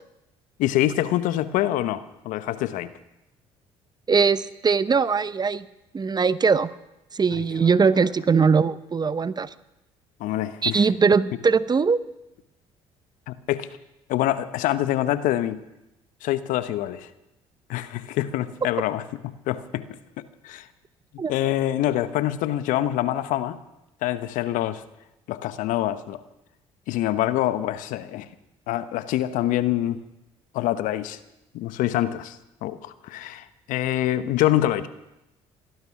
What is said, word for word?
¿Y seguiste juntos después o no? ¿O lo dejaste ahí? Este, no, ahí, ahí, ahí quedó. Ahí Sí, quedó. yo creo que el chico no lo pudo aguantar. Hombre. Y, pero, pero tú, Es que, eh, bueno, eso antes de contarte de mí, sois todos iguales. Que no es broma, ¿no? Pero, eh, no, que después nosotros nos llevamos la mala fama, ¿sabes? De ser los, los Casanovas. lo- Y sin embargo, pues eh, a las chicas también os la traéis. No sois santas. Uh. Eh, yo nunca lo he hecho.